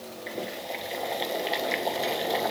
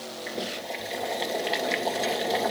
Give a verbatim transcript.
(no speech)